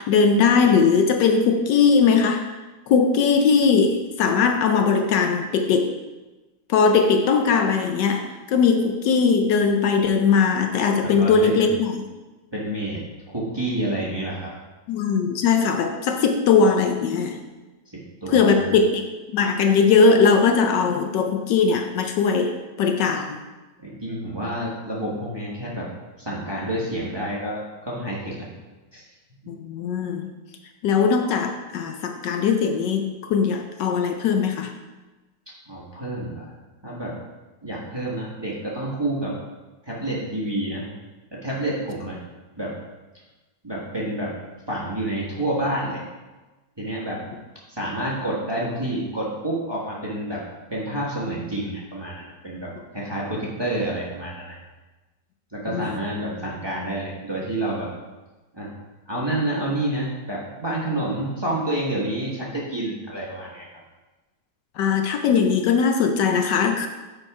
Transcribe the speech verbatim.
เดินได้หรือจะเป็นคุกกี้ไหมคะคุกกี้ที่สามารถเอามาบริการเด็กๆพอเด็กๆต้องการอะไรอย่างเงี้ยก็มีคุกกี้เดินไปเดินมาแต่อาจจะเป็นตัวเล็กๆหน่อยเป็นเมดคุกกี้อะไรอย่างเงี้ยเหรอครับอืมใช่ค่ะแบบสักสิบตัวอะไรอย่างเงี้ยสิบตัวเผื่อแบบเด็กๆมากันเยอะๆเราก็จะเอาตัวคุกกี้เนี่ยมาช่วยบริการจริงๆผมว่าระบบพวกนี้แค่แบบสั่งการด้วยเสียงได้ก็ก็ไฮเทคแล้วอืมแล้วนอกจากอ่าสั่งการด้วยเสียงนี้คุณอยากเอาอะไรเพิ่มไหมคะอ๋อเพิ่มเหรอถ้าแบบอยากเพิ่มนะเด็กก็ต้องคู่กับแท็บเล็ตทีวีนะแต่แท็บเล็ตผมอะแบบแบบเป็นแบบฝังอยู่ในทั่วบ้านเลยทีเนี้ยแบบสามารถกดได้ทุกที่กดปุ๊บออกมาเป็นแบบเป็นภาพเสมือนจริงอะประมาณนั้นนะเป็นแบบคล้ายๆโปรเจคเตอร์อะไรประมาณนั้นนะแล้วก็สามารถแบบสั่งการได้เลยโดยที่เราแบบอ่ะเอานั่นนะเอานี่นะแบบบ้านขนมซ่อมตัวเองเดี๋ยวนี้ฉันจะกินอะไรประมาณเนี้ยครับ อ่าถ้าเป็นอย่างนี้ก็น่าสนใจนะคะ